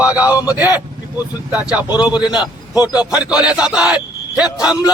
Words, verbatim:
गावामध्ये टिपू सुलतानच्या बरोबरीनं फोटो फडकवले जात आहेत. हे थांबलं